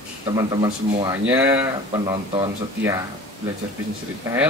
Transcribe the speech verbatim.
teman-teman semuanya, penonton setia Belajar Bisnis Retail.